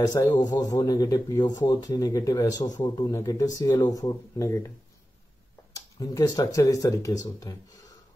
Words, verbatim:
S I O four four negative, P O four three negative, S O four to negative, C L O four negative. इनके structure इस तरीके से होते हैं।